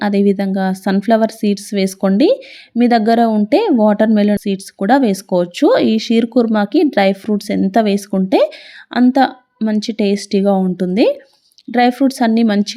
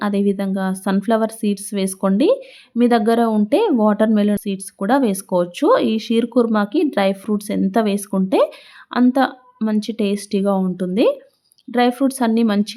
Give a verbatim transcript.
అదేవిధంగా sunflower seeds వేసుకోండి. మీ దగ్గర ఉంటే వాటర్ మెలన్ సీడ్స్ కూడా వేసుకోవచ్చు. ఈ షీర్ కుర్మాకి డ్రై ఫ్రూట్స్ ఎంత వేసుకుంటే అంత మంచి టేస్టీగా ఉంటుంది. డ్రై ఫ్రూట్స్ అన్నీ మంచి